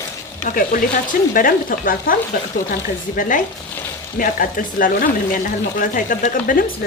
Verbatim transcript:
ኦኬ ቁሌታችን በደንብ ተቆላልቷል በቅቶታን ከዚህ በላይ የሚያቃጥል ስላልሆነ ምንም ያናህል መቁላላት አይጠበቅብንም